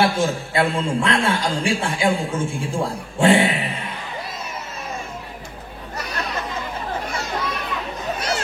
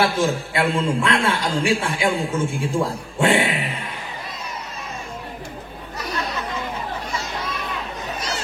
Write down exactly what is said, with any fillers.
batur ilmu nu mana anu nitah ilmu kudu kikituan. Weh